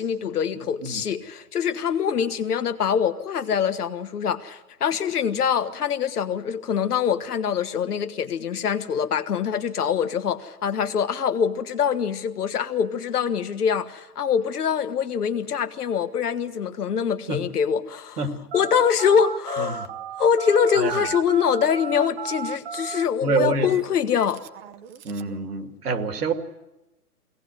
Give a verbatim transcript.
心里堵着一口气，就是他莫名其妙的把我挂在了小红书上。然后甚至你知道他那个小红书，可能当我看到的时候，那个帖子已经删除了吧？可能他去找我之后啊，他说啊，我不知道你是博士啊，我不知道你是这样啊，我不知道，我以为你诈骗我，不然你怎么可能那么便宜给我？我当时我我听到这个话时候，我脑袋里面我简直就是我要崩溃掉。嗯，哎，我先